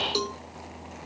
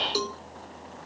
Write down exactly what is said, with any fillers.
(no speech)